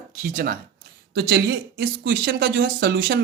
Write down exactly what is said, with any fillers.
खींचना है। तो चलिए इस क्वेश्चन का जो है सोल्यूशन